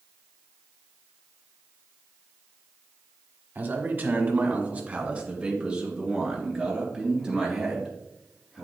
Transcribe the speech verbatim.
As I returned to my uncle's palace, the vapors of the wine got up into my head.